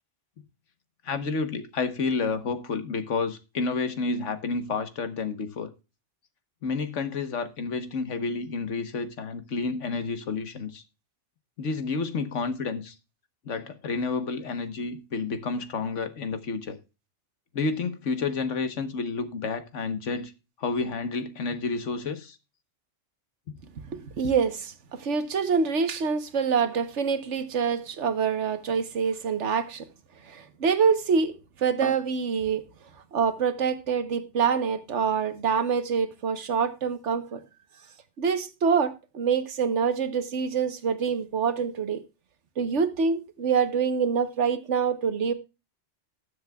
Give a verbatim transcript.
Absolutely. I feel uh, hopeful because innovation is happening faster than before. Many countries are investing heavily in research and clean energy solutions. This gives me confidence that renewable energy will become stronger in the future. Do you think future generations will look back and judge how we handled energy resources? Yes, future generations will uh, definitely judge our uh, choices and actions. They will see whether we uh, protected the planet or damaged it for short term comfort. This thought makes energy decisions very important today. Do you think we are doing enough right now to live